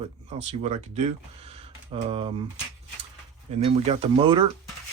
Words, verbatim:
but I'll see what I could do. Um, and then we got the motor.